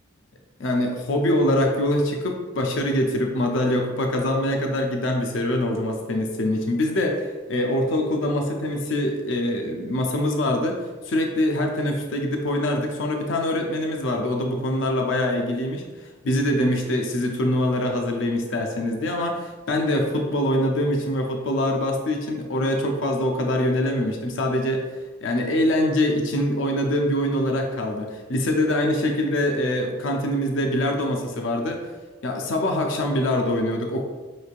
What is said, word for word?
Yani hobi olarak yola çıkıp başarı getirip madalya kupa kazanmaya kadar giden bir serüven oldu masa tenisi senin için. Biz de e, ortaokulda masa tenisi e, masamız vardı. Sürekli her teneffüste gidip oynardık. Sonra bir tane öğretmenimiz vardı. O da bu konularla bayağı ilgiliymiş. Bizi de demişti sizi turnuvalara hazırlayayım isterseniz diye, ama ben de futbol oynadığım için ve futbol ağır bastığı için oraya çok fazla o kadar yönelememiştim. Sadece yani eğlence için oynadığım bir oyun olarak kaldı. Lisede de aynı şekilde e, kantinimizde bilardo masası vardı. Ya sabah akşam bilardo oynuyorduk. O